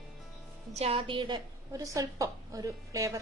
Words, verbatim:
ജാതിയുടെ ഒരു സ്വല്പം ഒരു ഫ്ലേവർ